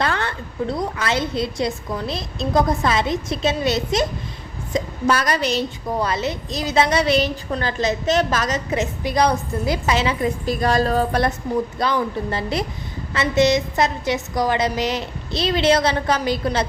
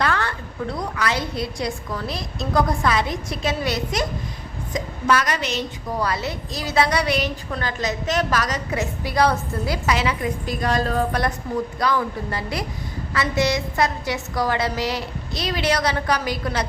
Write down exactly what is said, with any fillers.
ఇప్పుడు oil heat చేసుకొని ఇంకొకసారి చికెన్ వేసి బాగా వేయించుకోవాలి. ఈ విధంగా వేయించుకున్నట్లయితే బాగా క్రిస్పీగా వస్తుంది, పైన క్రిస్పీగా లోపల స్మూత్గా ఉంటుందండి. అంతే, సర్వ్ చేసుకోవడమే. ఈ వీడియో కనుక మీకు నచ్చి